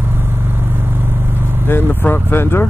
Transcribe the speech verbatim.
hitting the front fender.